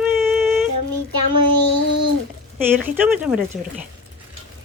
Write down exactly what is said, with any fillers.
쪼물쪼물. 네, 이렇게 쪼물쪼물해줘, 이렇게.